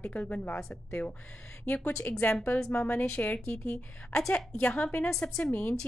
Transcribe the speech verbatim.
Article बनवा सकते हो। ये कुछ एग्जांपल्स मामा ने शेयर की थी। अच्छा, यहाँ पे ना सबसे मेन चीज़